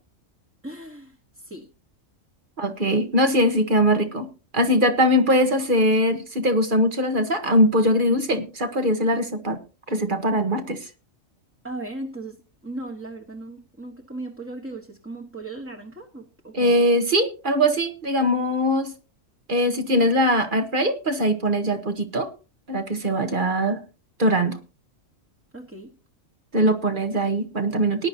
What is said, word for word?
Sí. Ok, no, sí, sí queda más rico. Así ya también puedes hacer, si te gusta mucho la salsa, a un pollo agridulce. Esa podría ser la receta, receta para el martes. A ver, entonces, no, la verdad no, nunca he comido pollo agridulce. ¿Es como pollo a la naranja o, o cómo es? Eh, sí, algo así, digamos, eh, si tienes la air fryer, pues ahí pones ya el pollito para que se vaya dorando. Ok. Te lo pones ahí cuarenta minutos.